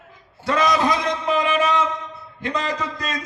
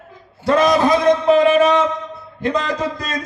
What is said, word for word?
জনাব হযরত মাওলানা হিমায়তুদ্দিন